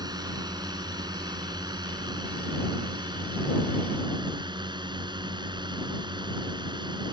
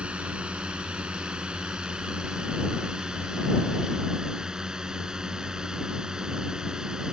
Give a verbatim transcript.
(no speech)